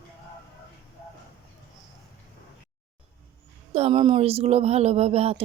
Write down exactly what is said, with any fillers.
তো আমার মরিচগুলো ভালোভাবে হাতে